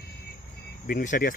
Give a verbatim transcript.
बिनविषारी